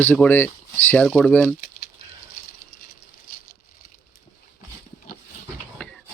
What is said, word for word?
বেশি করে শেয়ার করবেন।